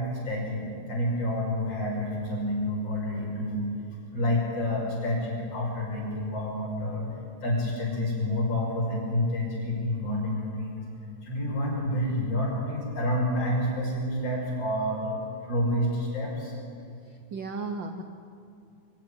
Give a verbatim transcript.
statue. Connect or you have mentioned something you already to you like the statue after drinking warm water. Consistency is more powerful than intensity in morning routines. So do you want to build your routines around time specific steps or flow based steps? Yeah,